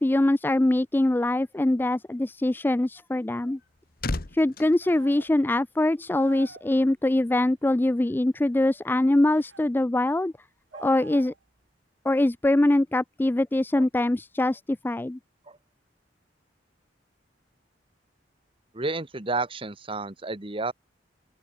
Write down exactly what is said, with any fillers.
humans are making life and death decisions for them. Should conservation efforts always aim to eventually reintroduce animals to the wild, or is or is permanent captivity sometimes justified? Reintroduction sounds ideal,